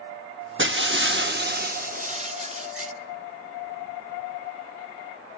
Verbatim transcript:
(no speech)